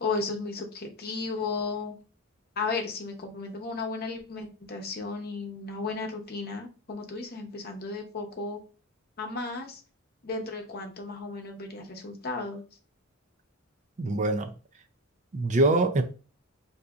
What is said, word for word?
o eso es muy subjetivo. A ver, si me comprometo con una buena alimentación y una buena rutina, como tú dices, empezando de poco a más, dentro de cuánto más o menos vería resultados. Bueno, yo